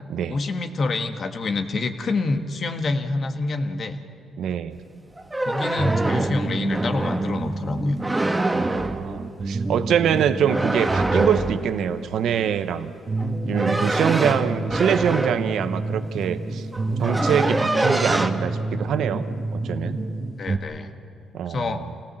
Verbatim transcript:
네. 오십 미터 레인 가지고 있는 되게 큰 수영장이 하나 생겼는데 네. 거기는 자유수영 레인을 따로 만들어 놓더라고요. 어쩌면은 좀 그게 바뀐 걸 수도 있겠네요. 전에랑 수영장, 실내 수영장이 아마 그렇게 정책이 바뀐 게 아닌가 싶기도 하네요. 어쩌면. 네네. 어. 그래서